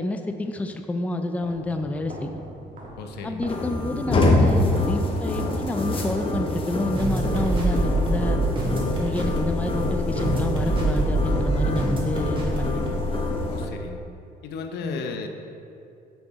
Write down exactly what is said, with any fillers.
என்ன செட்டிங்ஸ் வச்சிருக்கோமோ அதுதான் வந்து அங்க வேலை செய்யும். ஓ! சரி. அப்படி இருக்கும்போது நான் வந்து இப்ப எப்படி நான் வந்து ஃபாலோ பண்ணிட்டுருக்கேனோ, இந்த மாரி தான் வந்து அந்த இடத்துல அ எனக்கு இந்த மாரி நோட்டிஃபிகேஷன்ஸ்லாம் வரக்கூடாது அப்படின்ற மாரி நான் வந்து இது பண்ணுவேன். ஓ! சரி. இது வந்து